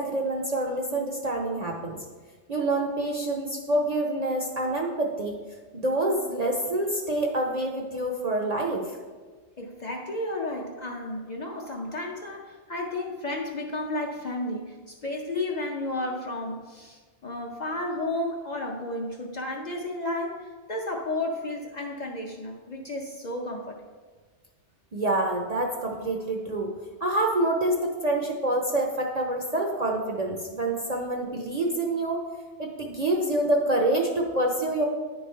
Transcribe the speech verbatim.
disagreements or misunderstanding happens. You learn patience, forgiveness, and empathy. Those lessons stay away with you for life. Exactly, you're right. And you know, sometimes I, I think friends become like family, especially when you are from uh, far home or are going through challenges in life. The support feels unconditional, which is so comforting. Yeah, that's completely true. I have noticed that friendship also affect our self-confidence. When someone believes in you, it gives you the courage to pursue your